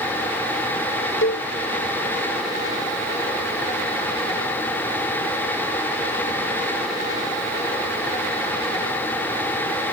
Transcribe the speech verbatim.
(no speech)